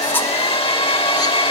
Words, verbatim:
(no speech)